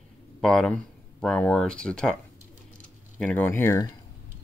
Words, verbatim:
bottom, brown wires to the top. You're going to go in here